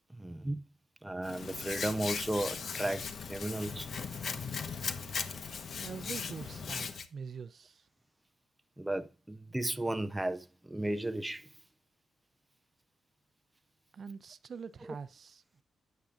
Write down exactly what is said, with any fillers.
Hmm. And the freedom also attract criminals. Every groups have misuse. But this one has major issue. And still it has.